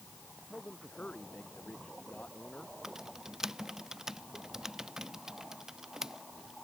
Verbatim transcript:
Melvin Kakuri makes a rich yacht owner.